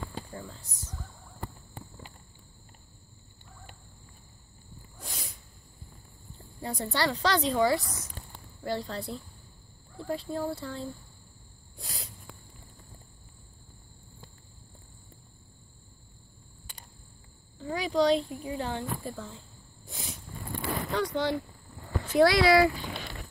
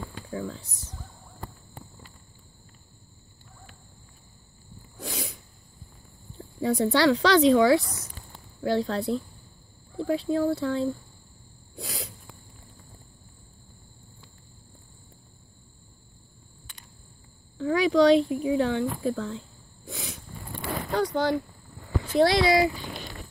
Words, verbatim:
Hermas. Now since I'm a fuzzy horse, really fuzzy, they brush me all the time. Alright boy, you're done. Goodbye. That was fun. See you later.